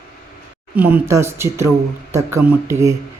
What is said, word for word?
ಮಮ್ತಾಜ್ ಚಿತ್ರವು ತಕ್ಕ ಮಟ್ಟಿಗೆ